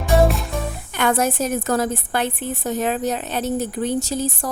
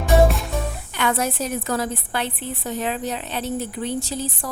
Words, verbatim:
As I said, it's gonna be spicy, so here we are adding the green chili sauce.